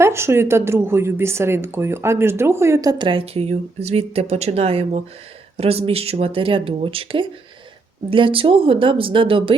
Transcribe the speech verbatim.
першою та другою бісеринкою, а між другою та третьою. Звідти починаємо розміщувати рядочки. Для цього нам знадобиться